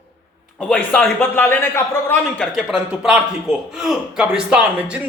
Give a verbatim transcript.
वैसा ही बदला लेने का प्रोग्रामिंग करके परंतु प्रार्थी को कब्रिस्तान में जिंदा